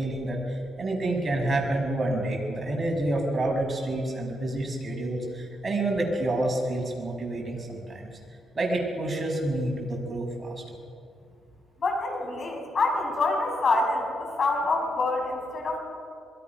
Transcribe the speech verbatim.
feeling that anything can happen one day. The energy of crowded streets and the busy schedules and even the chaos feels motivating sometimes, like it pushes me to the grow faster. But in village, I enjoy the silence, the sound of bird instead of